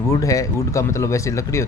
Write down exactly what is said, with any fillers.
would है, would का मतलब वैसे लकड़ी